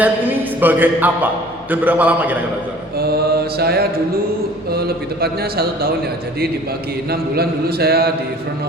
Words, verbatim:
Ini sebagai apa? Dan berapa lama kira-kira? Uh, saya dulu uh, lebih tepatnya satu tahun ya. Jadi dibagi enam bulan dulu saya di front